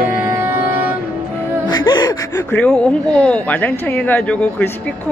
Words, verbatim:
그리고 홍보 와장창 해가지고 그 스피커